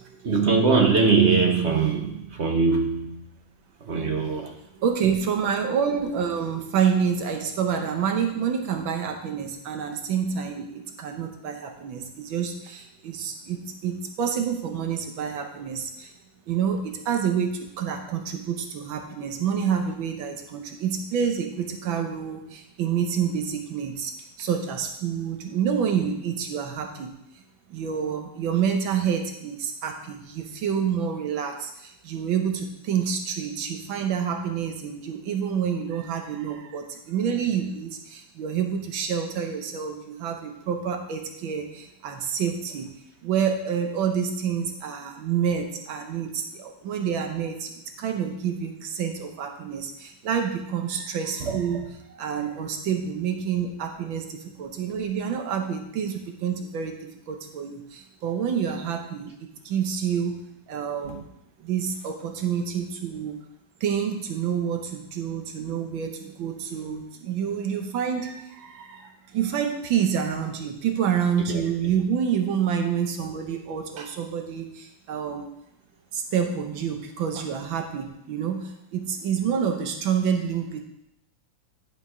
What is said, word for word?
You can go on. Let me hear from from you on your. Okay, from my own um, findings, I discovered that money money can buy happiness, and at the same time, it cannot buy happiness. It's just it's it's it's possible for money to buy happiness. You know, it has a way to that contributes to happiness. Money have a way that it contributes. It plays a critical role in meeting basic needs such as food. You know, when you eat, you are happy, your your mental health is happy, you feel more relaxed, you're able to think straight, you find that happiness in you even when you don't have enough. But immediately you eat, you are able to shelter yourself, you have a proper health care and safety where uh, all these things are met and needs. When they are met, it kind of give you a sense of happiness. Life becomes stressful and unstable, making happiness difficult. You know, if you are not happy, things will become very difficult for you. But when you are happy, it gives you um, this opportunity to think, to know what to do, to know where to go to. You you find you find peace around you, people around you. Yeah. You won't even mind when somebody else or somebody um step on you because you are happy. You know, it's is one of the strongest link